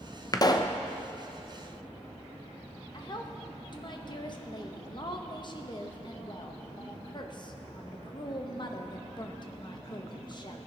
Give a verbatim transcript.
A health to my dearest lady, long may she live and well, and a curse on the cruel mother that burnt my golden shell.